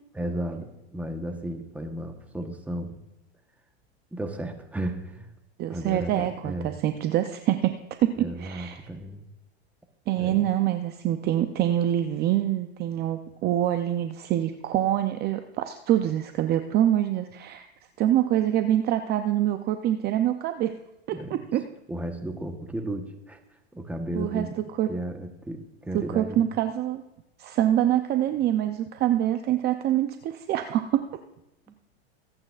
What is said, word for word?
Pesado, mas assim, foi uma solução. Deu certo. Deu certo, é, conta é. sempre dá certo. Exato. É, não, mas assim, tem, tem o leave-in, tem o, o olhinho de silicone, eu passo tudo nesse cabelo, pelo amor de Deus. Se tem uma coisa que é bem tratada no meu corpo inteiro, é meu cabelo. É. O resto do corpo que lute. O cabelo. O resto do corpo. É, do corpo, no caso, samba na academia, mas o cabelo tem tratamento especial.